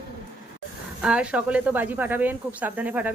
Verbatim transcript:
আর সকলে তো বাজি ফাটাবেন, খুব সাবধানে ফাটাবেন।